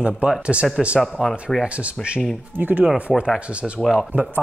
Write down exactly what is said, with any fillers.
the butt to set this up on a three axis machine. You could do it on a fourth axis as well, but